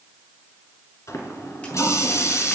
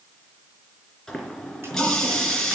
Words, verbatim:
(no speech)